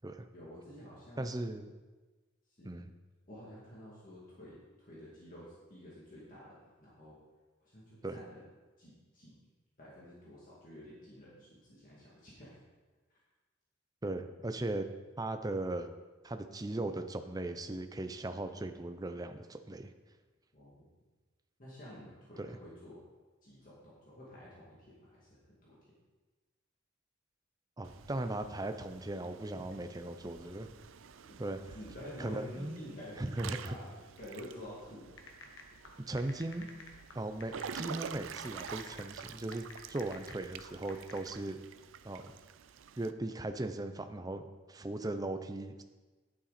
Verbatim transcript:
对，但是嗯，对，对，而且它的它的肌肉的种类是可以消耗最多热量的种类。对，哦，当然把它排在同天啊，我不想要每天都做这个。对，可能曾经哦每几乎每次啊，不是曾经，就是做完腿的时候都是哦，约离开健身房，然后扶着楼梯